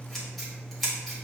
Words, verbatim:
(no speech)